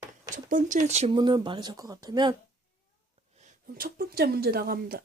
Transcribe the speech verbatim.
첫 번째 질문을 말해줄 것 같으면 그럼 첫 번째 문제 나갑니다.